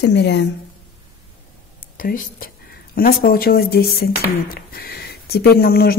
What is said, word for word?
Замеряем. То есть у нас получилось десять сантиметров. Теперь нам нужно